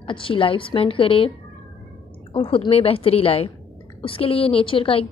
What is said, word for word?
अच्छी life spend करे और ख़ुद में बेहतरी लाए। उसके लिए नेचर का एक